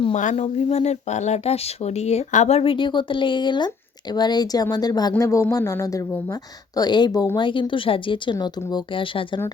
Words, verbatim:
মান অভিমানের পালাটা সরিয়ে আবার ভিডিও করতে লেগে গেলাম। এবার এই যে আমাদের ভাগ্নে বৌমা, ননদের বৌমা, তো এই বৌমাই কিন্তু সাজিয়েছে নতুন বউকে। আর সাজানোটা